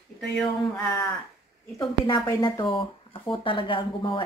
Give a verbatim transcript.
Ito yung, uh, itong tinapay na to, ako talaga ang gumawa